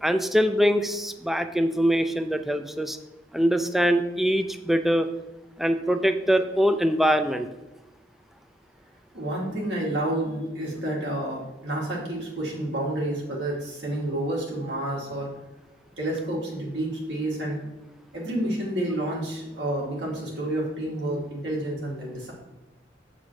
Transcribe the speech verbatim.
and still brings back information that helps us understand each better and protect our own environment. One thing I love is that uh, NASA keeps pushing boundaries, whether it's sending rovers to Mars or telescopes into deep space, and every mission they launch uh, becomes a story of teamwork, intelligence, and then design.